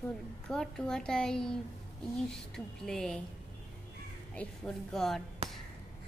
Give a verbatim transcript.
Forgot what I used to play. I forgot.